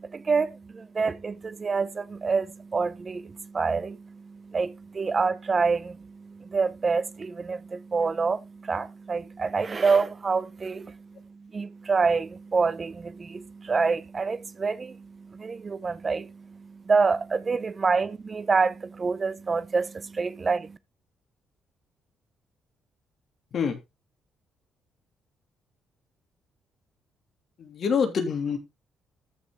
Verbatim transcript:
But again, their enthusiasm is oddly inspiring. Like they are trying their best even if they fall off track, right? And I love how they keep trying, falling, retrying, and it's very, very human, right? The they remind me that the growth is not just a straight line. Hmm. You know, the